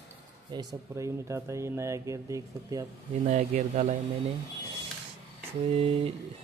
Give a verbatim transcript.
ऐसा पूरा यूनिट आता है। ये नया गियर देख सकते हैं आप, ये नया गियर डाला है मैंने। तो